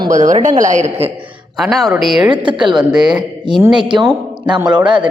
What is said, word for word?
ஐம்பது வருடங்கள் ஆயிருக்கு. ஆனால் அவருடைய எழுத்துக்கள் வந்து இன்றைக்கும் நம்மளோட அது